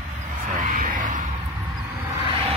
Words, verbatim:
So.